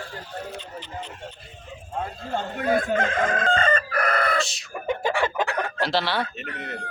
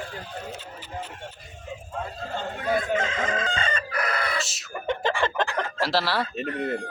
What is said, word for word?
ఎంతన్నా?